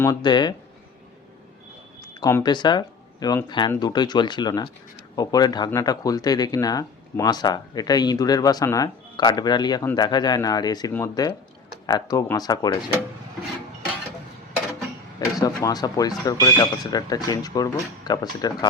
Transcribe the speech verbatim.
মধ্যে কম্প্রেসার এবং ফ্যান দুটোই চলছিল না। ওপরে ঢাকনাটা খুলতেই দেখি না বাসা, এটা ইঁদুরের বাসা নয়, কাঠবেড়ালি এখন দেখা যায় না, আর এসির মধ্যে এত বাসা করেছে। এইসব বাসা পরিষ্কার করে ক্যাপাসিটারটা চেঞ্জ করব। ক্যাপাসিটার